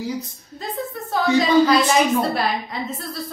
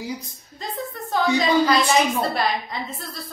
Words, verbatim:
This is the song that highlights the band, and this is the song